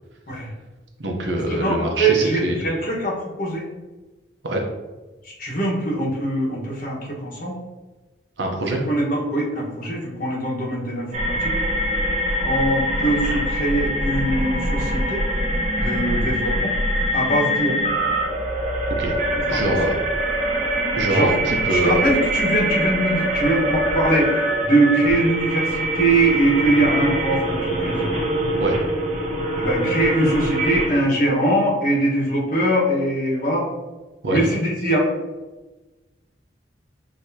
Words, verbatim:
Donc heu, le Sinon, marché après, s'est j'ai j'ai un fait. truc à proposer. Ouais, Si tu veux, on peut, on peut, on peut faire un truc ensemble. un Vu projet? qu'on est dans, oui, un projet, vu qu'on est dans le domaine de l'informatique, on peut se créer une société de développement à base d'I A. OK. Qu'est-ce que t'en Genre, penses? heu, genre Genre, type, je heu rappelle que tu viens, tu viens de me dire- tu viens de m'en parler de créer une université et qu'il y a un prof, un truc, un truc. ouais, Eh ben, créer une société, un gérant et des développeurs et voilà. Mais ouais. c'est des I A.